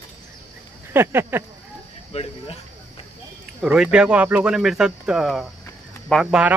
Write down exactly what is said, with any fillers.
रोहित भैया को आप लोगों ने मेरे साथ बाग बहारा